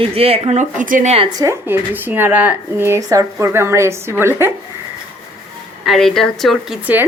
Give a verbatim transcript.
এই যে এখনো কিচেনে আছে, এই যে সিঙ্গারা নিয়ে সার্ভ করবে আমরা এসছি বলে। আর এটা হচ্ছে ওর কিচেন।